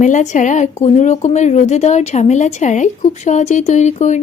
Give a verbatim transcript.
ঝামেলা ছাড়া আর কোনো রকমের রোদে দেওয়ার ঝামেলা ছাড়াই খুব সহজেই তৈরি করে